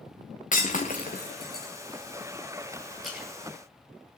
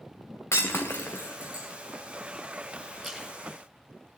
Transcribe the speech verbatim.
(no speech)